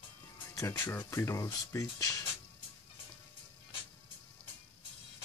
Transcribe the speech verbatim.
You got your freedom of speech.